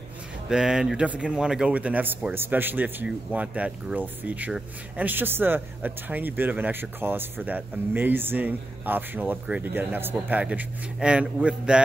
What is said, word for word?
then you're definitely going to want to go with an F-Sport, especially if you want that grille feature. And it's just a, a tiny bit of an extra cost for that amazing optional upgrade to get an F-Sport package. And with that,